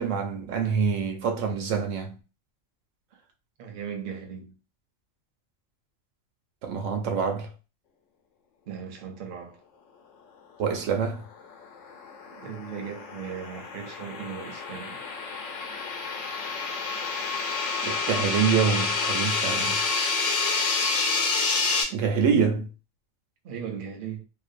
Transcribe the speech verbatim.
عن انهي فترة من الزمن يعني؟ أيام الجاهلية. طب ما هو عنتر وعبله لا مش عنتر العقل. واسلامه. الإجابة ما كانتش الإجابة الإسلامية. الجاهلية ومتكلمين فعلا. جاهلية. أيوة الجاهلية.